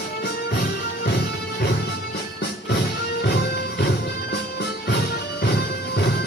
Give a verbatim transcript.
(no speech)